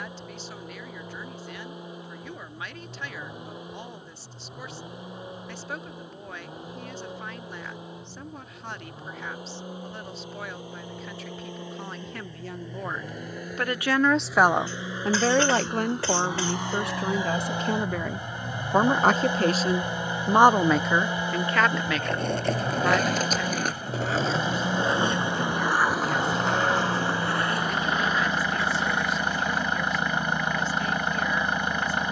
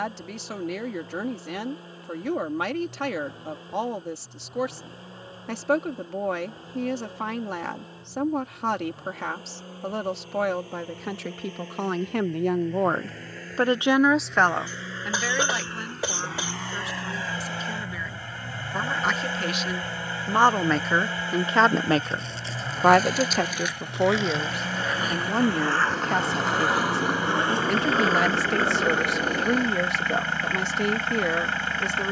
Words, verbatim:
glad to be so near your journey's end, for you are mighty tired of all this discoursing. I spoke of the boy. He is a fine lad, somewhat haughty perhaps, a little spoiled by the country people calling him the young lord, but a generous fellow, and very like Glencore when he first joined us at Canterbury. Former occupation, model maker and cabinet maker, private detective for four years, one year for the Cassidy agency, entered the United States service three years ago. My stay here is the